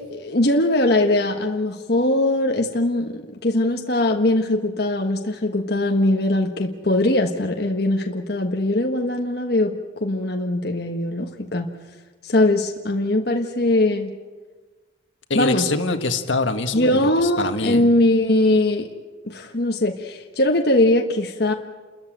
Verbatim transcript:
Yo no veo la idea. A lo mejor está, m- quizá no está bien ejecutada o no está ejecutada al nivel al que podría estar eh, bien ejecutada, pero yo la igualdad no la veo como una tontería ideológica. ¿Sabes? A mí me parece, En el extremo en vamos, el que está ahora mismo, yo creo que es para yo mí, en ¿eh? mi, uf, no sé, yo lo que te diría quizá.